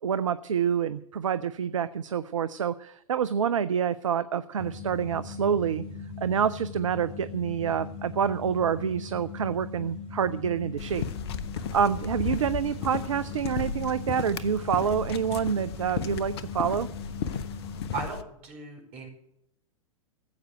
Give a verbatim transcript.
what I'm up to and provide their feedback and so forth. So that was one idea I thought of, kind of starting out slowly. And now it's just a matter of getting the, uh, I bought an older R V, so kind of working hard to get it into shape. Um, have you done any podcasting or anything like that, or do you follow anyone that uh, you'd like to follow? I don't do any